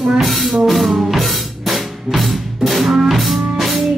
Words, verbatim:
much more. I